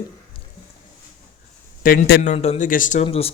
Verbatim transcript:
Ten ten ఉంటుంది. Guest room చూసుకో